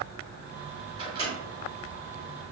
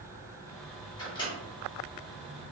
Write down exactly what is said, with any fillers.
(no speech)